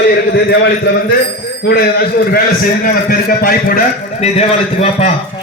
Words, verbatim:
இருக்குது தேவாலயத்துல வந்து கூட ஏதாச்சும் ஒரு வேலை செய்யுங்க பெருக்க பாய் போட நீ தேவாலயத்துக்கு வாப்பா